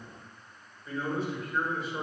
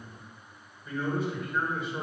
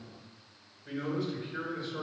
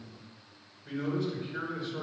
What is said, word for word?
We noticed a curious